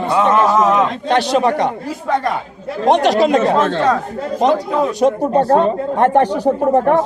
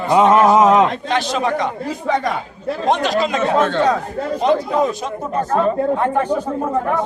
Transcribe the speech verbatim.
চারশো টাকা বিশ টাকা পঞ্চাশ টাকা সত্তর টাকা চারশো সত্তর টাকা